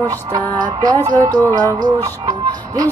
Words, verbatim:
Что опять твоя ловушка.